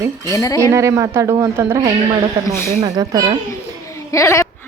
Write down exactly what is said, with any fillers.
ಏನಾರೇ ಮಾತಾಡು ಅಂತಂದ್ರೆ ಹೆಂಗೆ ಮಾಡತ್ತಾರ ನೋಡ್ರಿ, ನಗತ್ತಾರ. ಹೇಳ